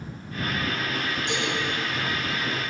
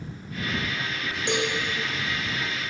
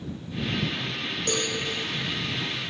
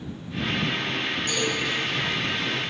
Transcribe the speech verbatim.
(no speech)